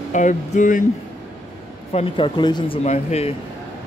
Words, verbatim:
I'm doing funny calculations in my head.